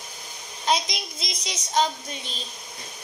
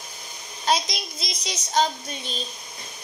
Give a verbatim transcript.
I think this is ugly.